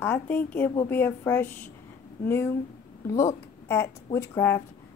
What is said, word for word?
I think it will be a fresh new look at witchcraft